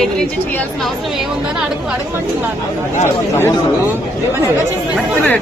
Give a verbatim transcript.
ఎదిరించి చేయాల్సిన అవసరం ఏముందని అడుగు అడగమంటున్నారు.